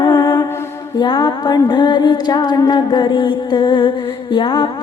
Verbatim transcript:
या पंढरीच्या नगरीत या